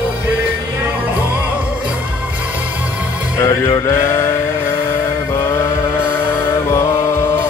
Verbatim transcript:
And you'll never walk.